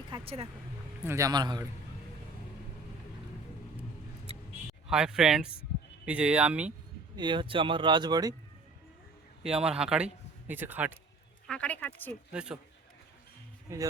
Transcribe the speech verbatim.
খাচ্ছে দেখো, এই যে আমার হাঁড়ি। হাই ফ্রেন্ডস, এই যে আমি, এই হচ্ছে আমার রাজবাড়ি, এই আমার হাঁকাড়ি, নিচে খাট হাঁকাড়ি খাচ্ছি, দেখছো? এই যে